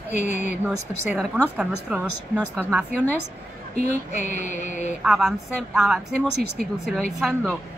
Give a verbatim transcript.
eh, nuestro, se reconozcan nuestros, nuestras naciones y eh, avance, avancemos institucionalizando